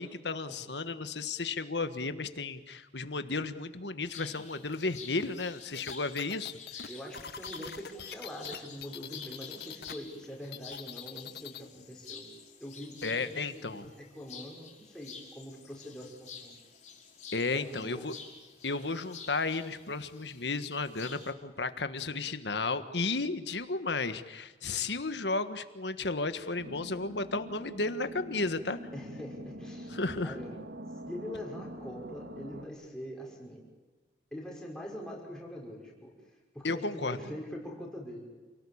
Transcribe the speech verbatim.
que tá lançando, eu não sei se você chegou a ver, mas tem os modelos muito bonitos, vai ser um modelo vermelho, né? Você chegou a ver isso? Eu acho que o modelo foi cancelado aqui do modelo vermelho, mas não sei se, foi, se é verdade ou não, não sei o que aconteceu. Eu vi que é, então, reclamando, não sei como procedeu a situação. É, então, eu vou, eu vou juntar aí nos próximos meses uma grana para comprar a camisa original e, digo mais, se os jogos com Ancelotti forem bons, eu vou botar o nome dele na camisa, tá? Se ele levar a Copa, ele vai ser assim, ele vai ser mais amado que os jogadores, pô. Porque eu concordo. Foi por conta dele.